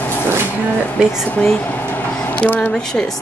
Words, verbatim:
So we have it basically. You want to make sure it's